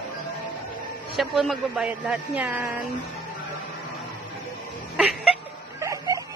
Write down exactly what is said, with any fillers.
Siya po magbabayad lahat niyan.